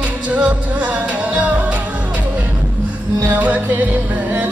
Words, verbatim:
Now I can't imagine.